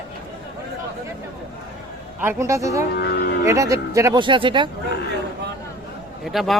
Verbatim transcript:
আর কোনটা আছে স্যার? এটা যেটা বসে আছে এটা এটা